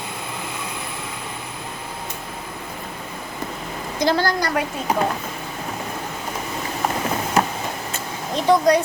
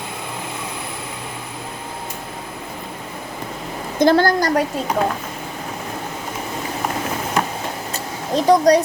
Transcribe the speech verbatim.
Tignan mo lang number three ko. Ito guys,